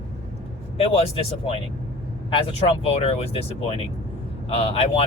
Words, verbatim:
it was disappointing. As a Trump voter, it was disappointing. Uh, I want